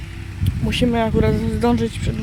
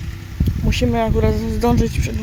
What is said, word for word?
Musimy akurat zdążyć przed